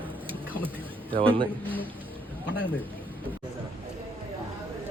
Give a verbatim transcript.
വന്ന്